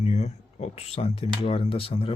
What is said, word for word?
otuz santim civarında sanırım.